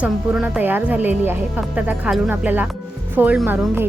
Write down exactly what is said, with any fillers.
संपूर्ण तयार झालेली आहे. फक्त आता खालून आपल्याला फोल्ड मारून घ्यायची